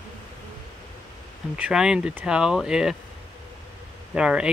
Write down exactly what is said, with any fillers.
I'm trying to tell if there are